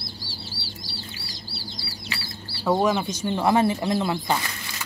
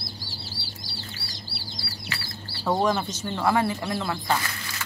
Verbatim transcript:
هو مفيش منه امل نبقى منه منفعه.